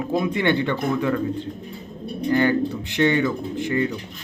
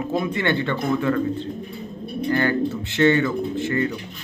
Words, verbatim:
কমতি নাই দুইটা কবুতরের ভিতরে, একদম সেই রকম সেই রকম।